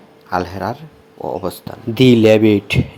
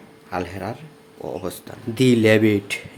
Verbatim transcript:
আলহেরার অবস্থান। দি লেভিট